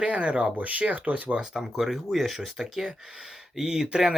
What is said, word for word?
тренера або ще хтось вас там коригує, щось таке. І тренер